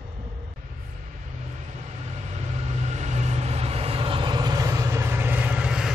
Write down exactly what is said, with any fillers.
(no speech)